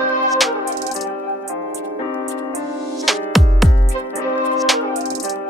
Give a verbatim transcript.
(no speech)